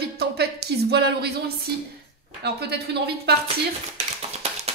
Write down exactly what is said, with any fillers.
Petite tempête qui se voile à l'horizon ici. Alors peut-être une envie de partir.